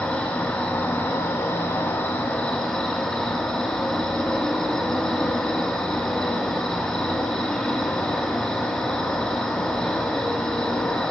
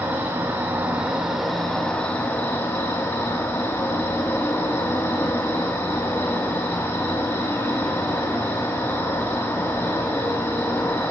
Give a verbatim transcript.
(no speech)